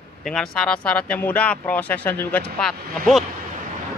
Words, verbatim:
dengan syarat-syaratnya mudah, prosesnya juga cepat, ngebut.